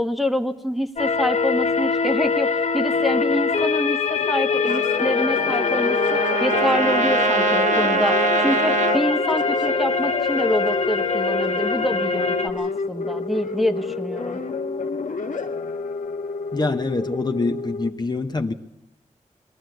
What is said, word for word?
olunca robotun hisse sahip olmasına hiç gerek yok. Birisi, yani bir insanın hisse sahip, hislerine sahip olması yeterli oluyor sanki bu konuda. Çünkü bir insan kötülük yapmak için de robotları kullanabilir. Bu da bir yöntem aslında değil diye düşünüyorum. Yani evet, o da bir, bir, bir yöntem. Bir